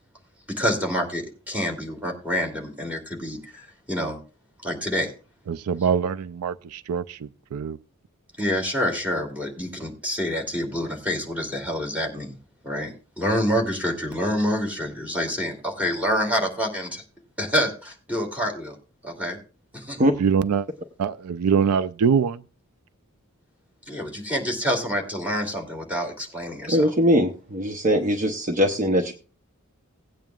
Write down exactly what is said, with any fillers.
because the market can be r- random and there could be, you know, like today. It's about learning market structure, Fib. Yeah, sure, sure. But you can say that till you're blue in the face. What does the hell does that mean, right? Learn market structure, learn market structure. It's like saying, okay, learn how to fucking t- do a cartwheel, okay? If you don't know, if you don't know how to do one, Yeah, but you can't just tell somebody to learn something without explaining What yourself. you mean? You're just saying. You're just suggesting that. You,